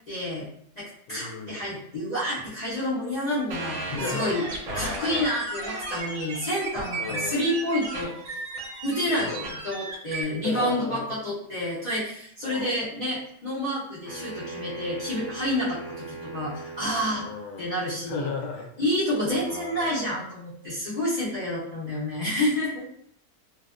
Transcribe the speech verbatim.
て、なんかカッて入ってうわーって会場が盛り上がるのがすごいかっこいいなって思ってたのに、センターのスリーポイント打てないと思ってリバウンドばっか取って、それでねノーマークでシュート決めて入んなかった時とかあーってなるし、いいとこ全然ないじゃんと思ってすごいセンター嫌だったんだよね